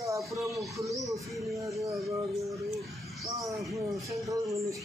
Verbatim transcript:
ప్రముఖులు senior central minister